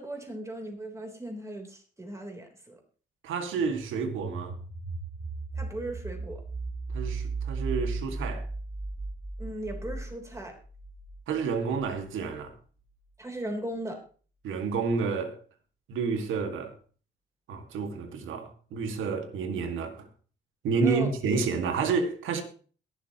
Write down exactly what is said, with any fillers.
过程中你会发现它有其他的颜色。它是水果吗？它不是水果。它是蔬它是蔬菜。嗯，也不是蔬菜。它是人工的还是自然的？它是人工的。人工的绿色的啊，这我可能不知道。绿色黏黏的，黏黏甜咸的，它是它是